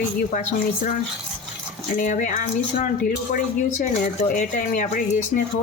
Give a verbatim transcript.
ગયું પાછું મિશ્રણ, અને હવે આ મિશ્રણ ઢીલું પડી ગયું છે ને, તો એ ટાઈમે આપણે ગેસને થોડું